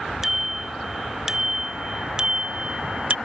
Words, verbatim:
(no speech)